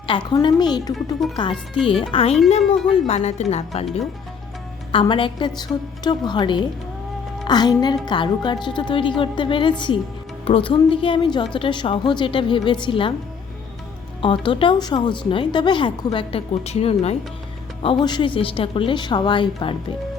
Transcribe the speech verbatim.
এখন আমি এইটুকুটুকু কাজ দিয়ে আয়না মহল বানাতে না পারলেও আমার একটা ছোট্ট ঘরে আয়নার কারুকার্যটা তৈরি করতে পেরেছি। প্রথম দিকে আমি যতটা সহজ এটা ভেবেছিলাম অতটাও সহজ নয়, তবে হ্যাঁ খুব একটা কঠিনও নয়। অবশ্যই চেষ্টা করলে সবাই পারবে।